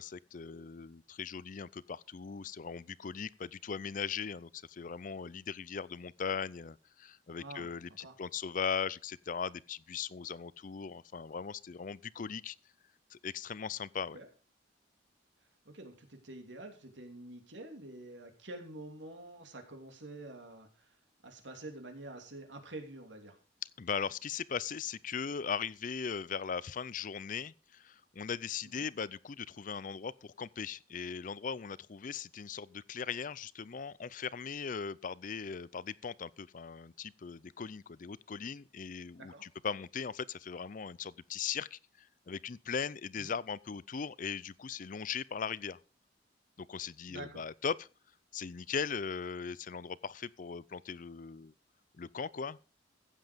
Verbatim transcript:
insectes, heu, très jolis un peu partout. C'était vraiment bucolique, pas du tout aménagé, hein, donc ça fait vraiment, heu, lit de rivière de montagne, heu, avec, Ah, heu, les petites sympa. plantes sauvages et cetera, des petits buissons aux alentours. Enfin vraiment, c'était vraiment bucolique, t extrêmement sympa, ouais. OK. OK, donc tout était idéal, tout était nickel et à quel moment ça a commencé à à se passer de manière assez imprévue, on va dire? Bah, alors ce qui s'est passé, c'est qu'arrivé, heu, vers la fin de journée, on a Mmh. décidé, bah, du coup, de trouver un endroit pour camper et l'endroit où on a trouvé, c'était une sorte de clairière justement enfermée, heu, par des, heu, par des pentes un peu, enfin type, heu, des collines quoi, des hautes collines et où tu D'accord. peux pas monter en fait, ça fait vraiment une sorte de petit cirque avec une plaine et des Mmh. arbres un peu autour et du coup, c'est longé par la rivière. Donc on s'est dit, heu: D'accord. «Bah, top, c'est nickel, heu, c'est l'endroit parfait pour, heu, planter le le camp quoi».